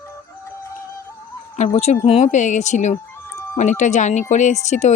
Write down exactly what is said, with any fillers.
আর প্রচুর ঘুমও পেয়ে গেছিলো, অনেকটা জার্নি করে এসেছি তো